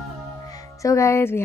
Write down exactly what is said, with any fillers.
So guys, we